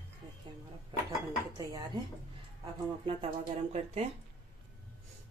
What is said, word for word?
देखिए हमारा पराठा बनके तैयार है। अब हम अपना तवा गरम करते हैं।